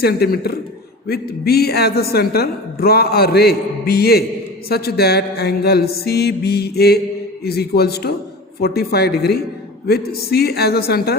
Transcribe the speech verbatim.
centimeter. With B as the center, draw a ray B A such that angle C B A is equals to forty-five degree. With C as a center,